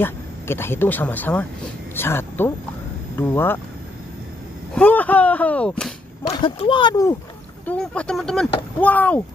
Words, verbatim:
Ya, kita hitung sama-sama. Satu, dua. Wow, waduh, tumpah teman-teman. Wow,